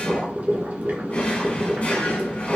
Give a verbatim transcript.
(no speech)